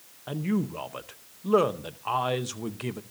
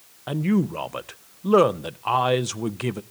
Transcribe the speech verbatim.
And you, Robert, learn that eyes were given